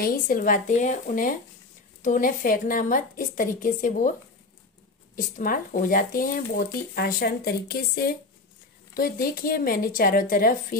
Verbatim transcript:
नहीं सिलवाते हैं उन्हें तो उन्हें फेंकना मत, इस तरीके से वो इस्तेमाल हो जाते हैं बहुत ही आसान तरीके से। तो देखिए मैंने चारों तरफ